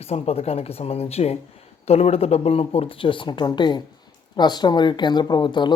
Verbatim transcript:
కిసాన్ పథకానికి సంబంధించి తొలి విడత డబ్బులను పూర్తి చేస్తున్నటువంటి రాష్ట్ర మరియు కేంద్ర ప్రభుత్వాలు